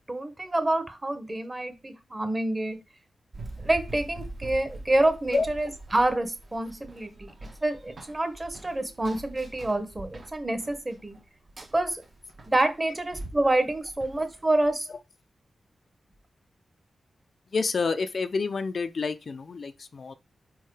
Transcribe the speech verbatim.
don't think about how they might be harming it. Like taking care, care of nature is our responsibility. It's a, it's not just a responsibility also, it's a necessity, because that nature is providing so much for us. Yes, uh, if everyone did like, you know, like small